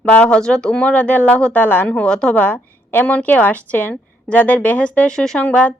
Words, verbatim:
বা হযরত উমর রাদিয়াল্লাহু তাআলা আনহু অথবা এমন কেউ আসছেন যাদের বেহেশতের সুসংবাদ